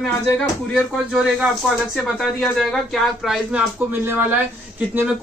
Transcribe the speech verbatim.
में आ जाएगा। Courier cost जो रहेगा आपको अलग से बता दिया जाएगा, क्या प्राइस में आपको मिलने वाला है, कितने में